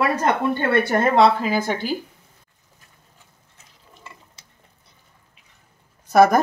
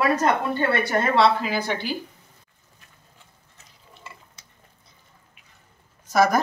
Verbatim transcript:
पण झाकून ठेवायचे आहे वाफ येण्यासाठी. साधारण